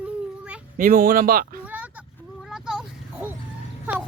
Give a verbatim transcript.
หมูไหมมีหมูนะบ่หมูเราหมูเราต้องขุ